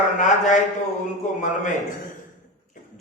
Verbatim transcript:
ना जाए तो उनको मन में